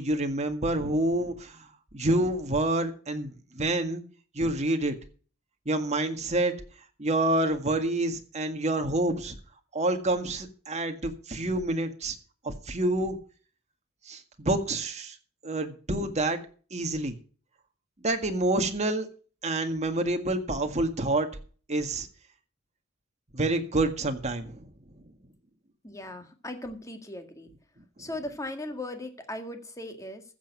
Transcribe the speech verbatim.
You remember who you were, and when you read it, your mindset, your worries, and your hopes all comes at a few minutes. A few books uh, do that easily. That emotional and memorable, powerful thought is very good sometime. Yeah, I completely agree. So, the final verdict I would say is